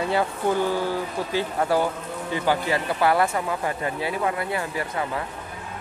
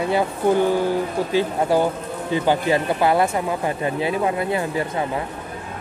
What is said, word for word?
Warnanya full putih atau di bagian kepala sama badannya ini warnanya hampir sama.